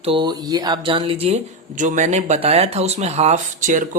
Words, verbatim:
तो ये आप जान लीजिए, जो मैंने बताया था उसमें हाफ चेयर को